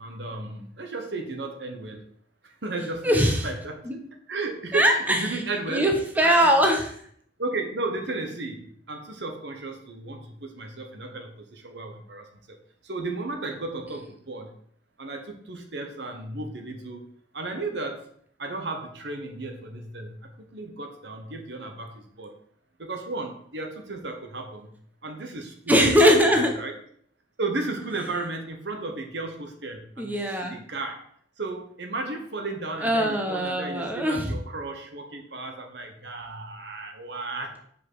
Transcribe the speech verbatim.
And um, let's just say it did not end well. Let's just leave it like that. It didn't end well. You And fell. okay, no, the thing is, see, I'm too self-conscious to want to put myself in that kind of position where I will embarrass myself. So the moment I got on top of the board and I took two steps and moved a little, and I knew that I don't have the training yet for this thing, I quickly got down, gave the owner back his board. Because one, there are two things that could happen, and this is school environment, right? So this is school environment in front of a girl's hostel, and you see Yeah. the guy. So imagine falling down and then you fall and then you see Uh, that's your crush walking past. I'm like, God, why?